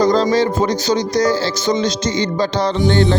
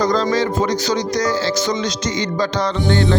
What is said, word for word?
চট্টগ্রামের ফটিকছড়িতে একচল্লিশটি ইটভাটার নেই